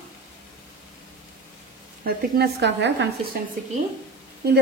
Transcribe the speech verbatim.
திக்னஸ்க்காக கன்சிஸ்டன்சிக்கு இந்த